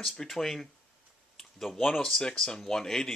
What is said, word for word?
between the one oh six and one eighty